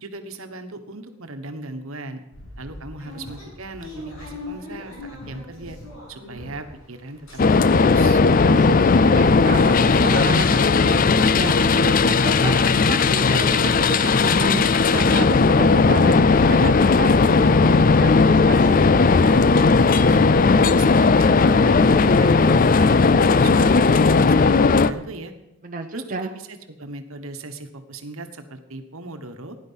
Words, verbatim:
juga bisa bantu untuk meredam gangguan. Lalu kamu harus matikan notifikasi ponsel saat jam kerja supaya pikiran tetap fokus. Supaya fokus lebih terbantu ya. Benar Terus juga juga. bisa coba metode sesi fokus singkat seperti Pomodoro